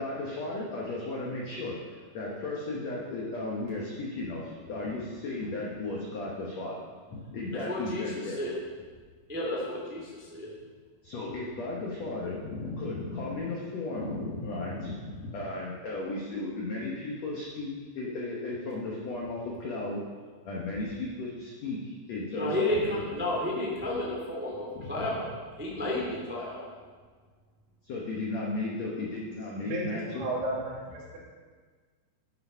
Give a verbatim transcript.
satisfied? I just want to make sure that person that um, we are speaking of, are you saying that was God the Father? In that's that what Jesus there? said. Yeah, that's what Jesus said. So if God the Father could come in a form, right? And uh, we see many people speak uh, uh, from the form of a cloud, and many people speak in terms. No, he didn't come. No, he didn't come in the form of a cloud. He made the cloud. So did he not make the? He did not make man.